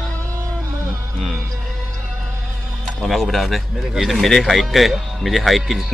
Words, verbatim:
Hmm. और मैं आपको बता दें ये जो मेरे हाइट का है, मेरे हाइट की